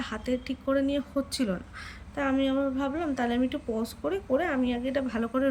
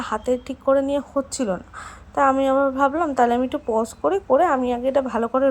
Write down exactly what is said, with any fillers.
হাতে ঠিক করে নিয়ে হচ্ছিল না। তা আমি আবার ভাবলাম তাহলে আমি একটু পজ করে করে আমি আগে এটা ভালো করে